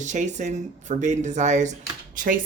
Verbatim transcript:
chasing forbidden desires, chasing